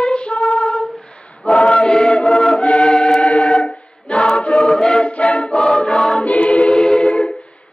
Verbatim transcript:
For he will hear. Now to his temple draw near.